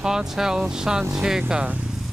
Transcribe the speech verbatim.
Hotel Santiago.